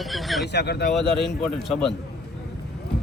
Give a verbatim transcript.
પૈસા કરતાં વધારે ઇમ્પોર્ટન્ટ સંબંધ.